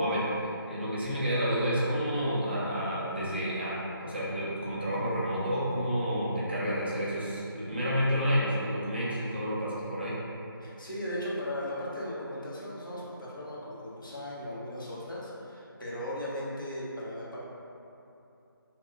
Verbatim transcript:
A ver, eh, lo que sí me queda la duda es cómo, ah, desde, ah, o sea, de- con trabajo remoto, cómo te encargas de hacer esos, meramente online, o sea, los documentos y todo lo pasas por ahí. Sí, de hecho, para la parte de documentación usamos plataformas como DocuSign o algunos softwares, pero obviamente para la